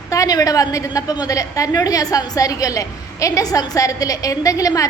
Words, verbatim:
താൻ ഇവിടെ വന്നിരുന്നപ്പോൾ മുതൽ തന്നോട് ഞാൻ സംസാരിക്കുമല്ലേ, എൻ്റെ സംസാരത്തിൽ എന്തെങ്കിലും മാറ്റം